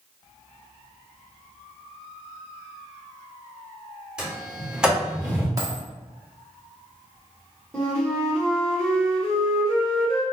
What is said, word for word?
(no speech)